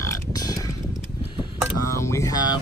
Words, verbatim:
that. Um, we have